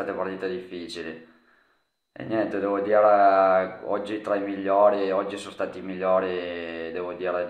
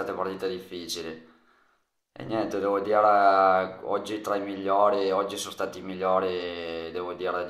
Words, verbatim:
state partite difficili. E niente, devo dire, oggi tra i migliori, oggi sono stati i migliori, devo dire,